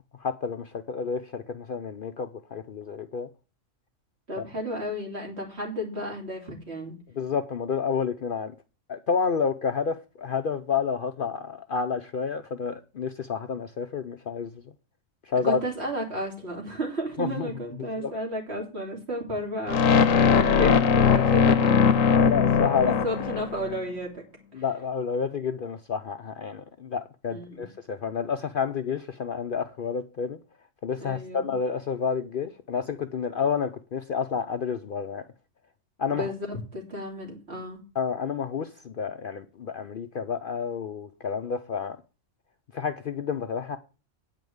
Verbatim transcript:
وحتى لو مش شركات ادويه، في شركات مثلا الميك اب والحاجات اللي زي كده. طب حلو قوي. لا انت محدد بقى اهدافك يعني. بالظبط، ما دول اول اتنين عندي. طبعا لو كهدف هدف بقى، لو هطلع اعلى شويه، فانا نفسي صراحه اسافر، مش عايز مش عايز كنت اقعد. اسألك اصلا انا كنت بالظبط. اسألك اصلا السفر بقى لا الصراحه بس لا. واضح انه في اولوياتك. لا اولوياتي جدا الصراحه يعني. لا بجد مم. نفسي اسافر. انا للاسف عندي جيش، عشان عندي اخ ولد تاني، فلسه ايوه هستنى للاسف بعد الجيش. انا اصلا كنت من الاول، انا كنت نفسي اطلع ادرس بره يعني. انا مه... بالظبط تعمل اه. آه، انا مهووس ب... يعني بامريكا بقى والكلام ده. ف في حاجات كتير جدا بتابعها.